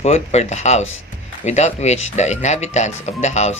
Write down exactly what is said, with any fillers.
food for the house, without which the inhabitants of the house